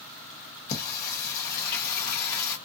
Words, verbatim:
(no speech)